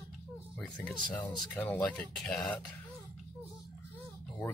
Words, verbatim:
We think it sounds kind of like a cat.